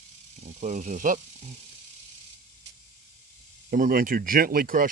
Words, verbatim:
We'll close this up. Then we're going to gently crush